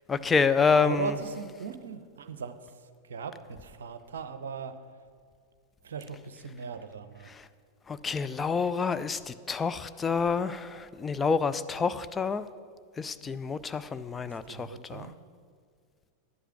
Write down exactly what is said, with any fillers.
Okay, ähm. Du hast einen guten Ansatz gehabt mit Vater, aber vielleicht noch ein bisschen mehr dran. Okay, Laura ist die Tochter. Nee, Lauras Tochter ist die Mutter von meiner Tochter.